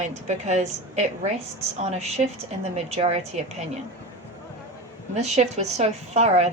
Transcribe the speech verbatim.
because it rests on a shift in the majority opinion. And this shift was so thorough